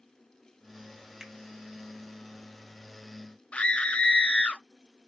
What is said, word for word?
(no speech)